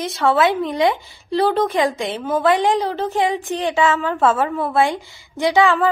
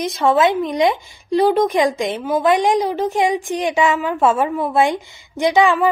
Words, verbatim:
সবাই মিলে লুডো খেলতে। মোবাইলে লুডো খেলছি, এটা আমার বাবার মোবাইল, যেটা আমার